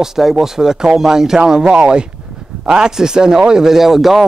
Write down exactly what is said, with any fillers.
stables for the coal mining town of Raleigh. I actually sent an earlier video of going